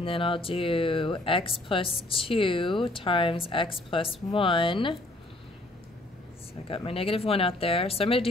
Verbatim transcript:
And then I'll do x plus two times x plus one. So I got my negative one out there. So I'm going to do